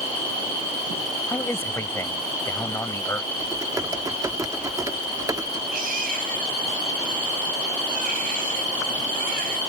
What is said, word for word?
How is everything down on the earth?